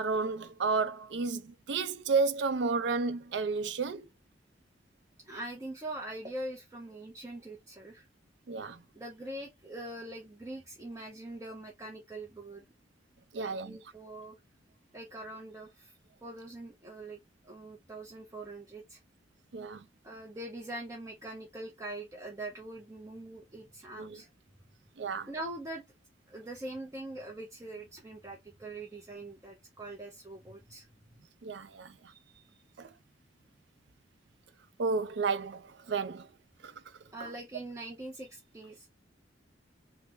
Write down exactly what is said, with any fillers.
around, or is this just a modern evolution? I think so. Idea is from ancient itself. Yeah, The Greek, uh, like Greeks, imagined a mechanical bird. I yeah, yeah, think yeah. for like around uh, four thousand, uh, like uh, thousand four hundreds. Yeah. Uh, they designed a mechanical kite uh, that would move its Mm. arms. Yeah. Now that the same thing uh, which uh, it's been practically designed, that's called as robots. Yeah, yeah, yeah. Oh, like when? Uh, like in nineteen sixties,